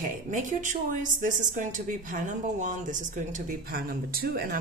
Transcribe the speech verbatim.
Okay, make your choice. This is going to be pie number one. This is going to be pie number two. And I'm